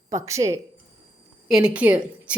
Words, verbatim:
പക്ഷേ എനിക്ക്